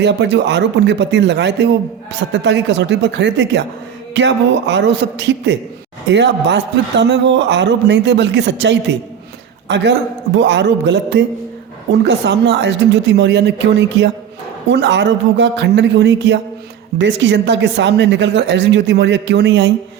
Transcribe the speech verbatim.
यहाँ पर जो आरोप उनके पति ने लगाए थे वो सत्यता की कसौटी पर खड़े थे क्या? क्या वो आरोप सब ठीक थे या वास्तविकता में वो आरोप नहीं थे बल्कि सच्चाई थे? अगर वो आरोप गलत थे, उनका सामना एसडीएम ज्योति मौर्य ने क्यों नहीं किया? उन आरोपों का खंडन क्यों नहीं किया? देश की जनता के सामने निकलकर एसडीएम ज्योति मौर्य क्यों नहीं आई?